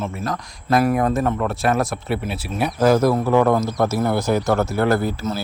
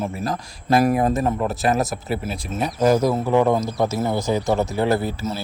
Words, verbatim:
அப்படின்னா நீங்கள் வந்து நம்மளோட சேனலை சப்ஸ்கிரைப் பண்ணி வச்சுக்கோங்க. அதாவது உங்களோட வந்து பார்த்திங்கன்னா விவசாய தோட்டத்திலோ இல்லை வீட்டு முனை